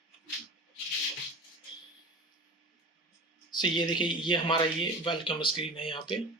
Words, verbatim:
सो ये देखिए, ये हमारा ये वेलकम स्क्रीन है यहाँ पे।